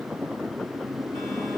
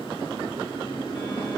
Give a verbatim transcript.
(no speech)